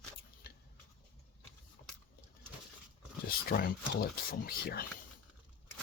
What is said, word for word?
Just try and pull it from here.